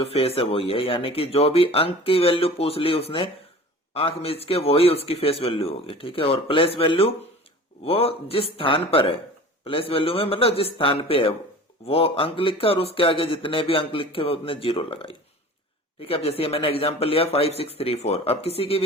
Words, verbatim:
Face है वही है, यानी कि जो भी अंक की वैल्यू पूछ ली उसने आंख मीच के वही उसकी फेस वैल्यू होगी, ठीक है। और प्लेस वैल्यू वो जिस स्थान पर है, प्लेस वैल्यू में मतलब जिस स्थान पे है वो अंक लिखा और उसके आगे जितने भी अंक लिखे हुए उतने जीरो लगाई, ठीक है। अब जैसे मैंने एग्जांपल लिया फाइव सिक्स थ्री फोर, अब किसी की भी